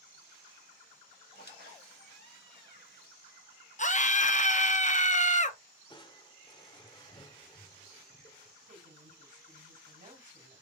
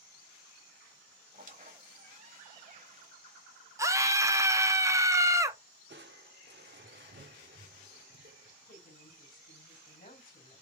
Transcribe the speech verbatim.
Taken into his, in his pronouncement.